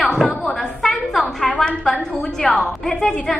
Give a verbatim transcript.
有喝过的三种台湾本土酒，而且这集真的